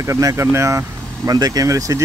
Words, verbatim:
करने करने बंदे केईं बारी